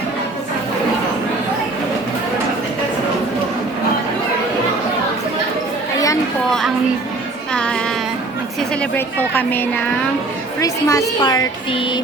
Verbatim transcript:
Ayan po ang uh, nagsiselebrate po kami ng Christmas party